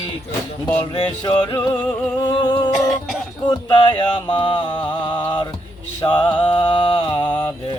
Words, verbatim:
বলরে সরু কোথায় আমার সাধে